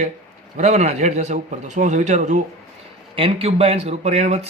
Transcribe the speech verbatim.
બરાબર ના ઝેડ જશે ઉપર તો શું વિચારો જુઓ N cube by N square ઉપર એન વધશે